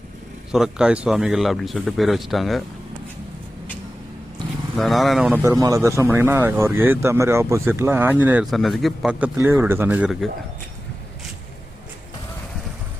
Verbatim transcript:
சுரக்காய் சுவாமிகள் அப்படின்னு சொல்லிட்டு பேர் வச்சுட்டாங்க. இந்த நாராயணவன பெருமாளை தரிசனம் பண்ணிங்கன்னா அவருக்கு எழுத்த மாதிரி ஆப்போசிட்டில் ஆஞ்சநேயர் சன்னதிக்கு பக்கத்துலேயே இவருடைய சன்னதி இருக்குது.